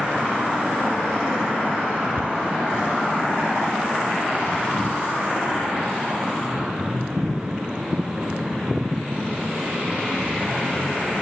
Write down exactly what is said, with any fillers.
(no speech)